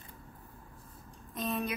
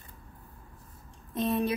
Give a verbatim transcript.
And your